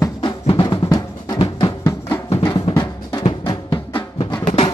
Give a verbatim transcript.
(no speech)